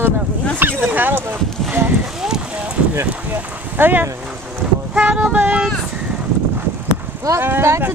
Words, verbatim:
Unless you use a paddle boat. Yeah. Yeah. Yeah. Oh yeah. Paddle boats. Well, uh, back to